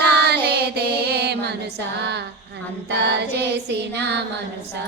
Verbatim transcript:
లేదే మనుసా అంతా చేసిన మనుసా.